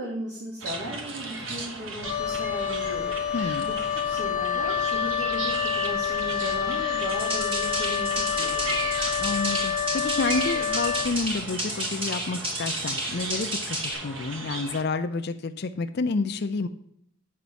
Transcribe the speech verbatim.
Sarılmasını sağlar ve bitkiye korunmasına yardımcı olur. Hmm. Bu küçük sığırlarla şehirde böcek popülasyonunun devamı ve doğal bölgenin korunmasını sağlar. Anladım. Peki kendi balkonumda böcek oteli yapmak istersen nelere dikkat etmeliyim? Yani zararlı böcekleri çekmekten endişeliyim.